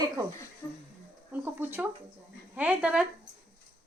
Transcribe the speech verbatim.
देखो उनको पूछो है दर्द